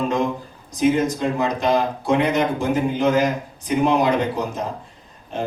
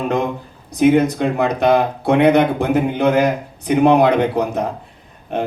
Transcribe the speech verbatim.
ಸೀರಿಯಲ್ಸ್ಗಳು ಮಾಡ್ತಾ ಕೊನೆಯದಾಗಿ ಬಂದು ನಿಲ್ಲೋದೆ ಸಿನಿಮಾ ಮಾಡಬೇಕು ಅಂತ.